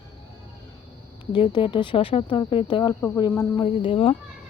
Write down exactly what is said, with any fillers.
যেহেতু এটা শসার তরকারিতে অল্প পরিমাণ মরিচ দেব।